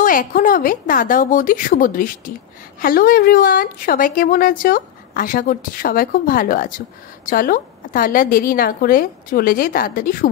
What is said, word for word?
তো এখন হবে দাদা ও বৌদির শুভ দৃষ্টি। হ্যালো এভরিওয়ান, সবাই কেমন আছো? আশা করছি সবাই খুব ভালো আছো। চলো তাহলে দেরি না করে চলে যাই তাড়াতাড়ি শুভ